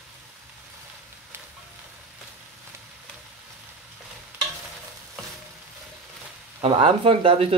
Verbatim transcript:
Am Anfang, dadurch,